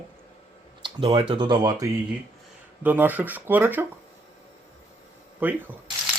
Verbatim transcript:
Давайте додавати її до наших шкварочок. Поїхали.